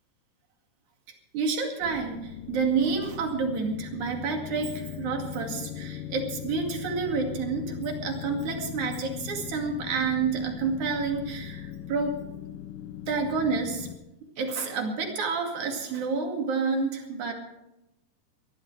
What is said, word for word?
You should try The Name of the Wind by Patrick Rothfuss. It's beautifully written with a complex magic system and a compelling protagonist. It's a bit of a slow burn, but